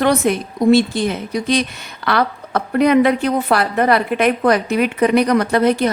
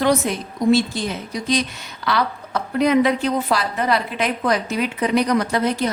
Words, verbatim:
सूत्रों से उम्मीद की है, क्योंकि आप अपने अंदर के वो फादर आर्केटाइप को एक्टिवेट करने का मतलब है कि